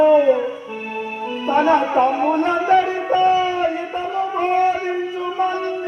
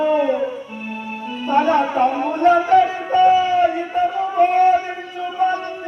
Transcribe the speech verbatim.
తన తమ్ములందరితో ఇతను బోధించు